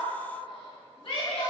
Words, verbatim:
(no speech)